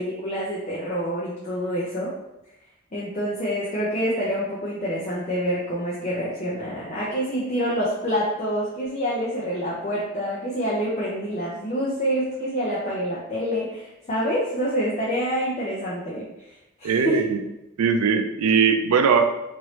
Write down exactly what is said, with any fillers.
películas de terror y todo eso. Entonces creo que estaría un poco interesante ver cómo es que reacciona. Ah, que si tiro los platos, que si ya le cerré la puerta, que si ya le prendí las luces, que si ya le apagué la tele, ¿sabes? No sé, estaría interesante. Eh, sí, sí. Y bueno,